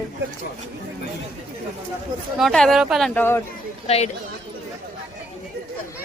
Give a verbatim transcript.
నూట యాభై రూపాయలు అంట రైడ్.